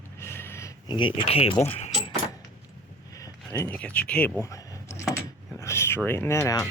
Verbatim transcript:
and get your cable. And you get your cable. Straighten that out.